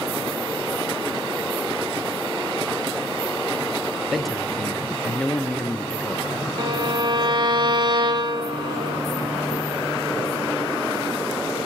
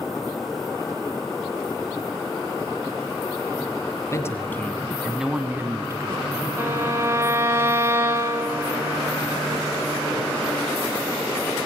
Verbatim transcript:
Benjamin, no one knew.